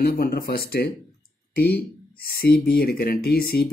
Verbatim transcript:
என்ன பண்றேன் first T C B எடுக்கிறேன் T C B